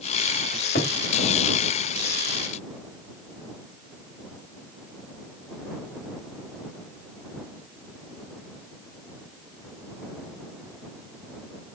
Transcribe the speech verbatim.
(no speech)